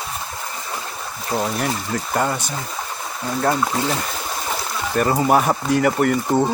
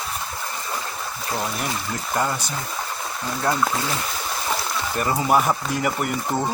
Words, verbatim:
So ayan, nagtakas ang hanggang pila. Pero humahap din na po yung tuhod.